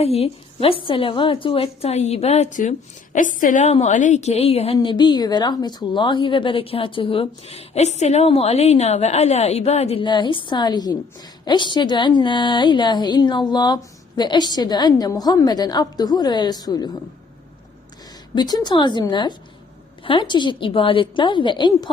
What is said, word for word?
Vesselavatu ve tayyibatü. Esselamu aleyke eyyühen nebiyyü ve rahmetullahi ve berekatuhu. Esselamu aleyna ve ala ibadillahi salihin. Eşhedü en la ilahe illallah ve eşhedü enne Muhammeden abduhu ve resuluhu. Bütün tazimler, her çeşit ibadetler ve en